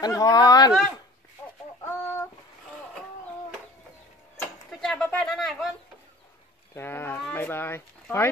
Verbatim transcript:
มันฮอนโอ้โอ้โอ้โอ้ทุกจ้าป้าป้าหน้าก่อนจ้าบายบาย